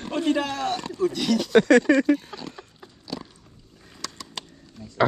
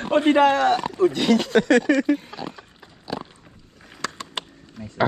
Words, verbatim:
Oh tidak, uji. Nice.